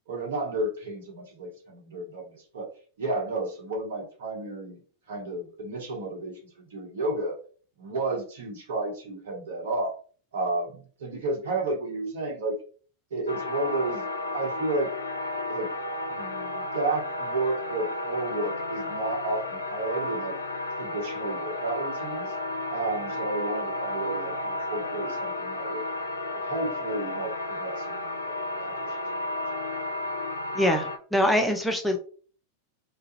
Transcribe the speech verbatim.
or not nerd pain so much as like kind of nerd numbness. But yeah, no. So one of my primary kind of initial motivations for doing yoga was to try to head that off. Um, and because kind of like what you were saying, like it, it's one of those. I feel like like back work or core work is not often highlighted in like traditional workout routines. Um, so I wanted to kind of really like incorporate something that would hopefully help prevent some of the back issues. Yeah, no, I especially